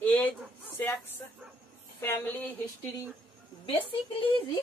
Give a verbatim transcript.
as, sex, family history, basically